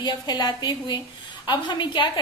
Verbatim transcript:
फैलाते हुए अब हमें क्या